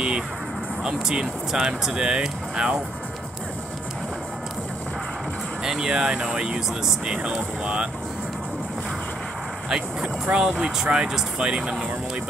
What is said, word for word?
the umpteenth time today. Ow. And yeah, I know I use this a hell of a lot. I could probably try just fighting them normally, but